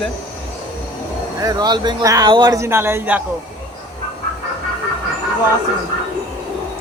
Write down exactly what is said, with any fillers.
এই রয়্যাল বেঙ্গল হ্যাঁ অরিজিনাল এই দেখো